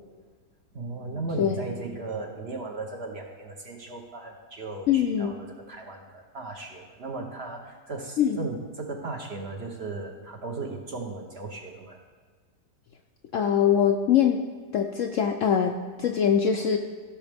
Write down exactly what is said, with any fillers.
哦，那么你在对，这个你念完了这个两年的先修班，就去到了嗯这个台湾的大学。那么它这这嗯。这个大学呢，就是它都是以中文教学的嘛。呃，我念的这家呃这间就是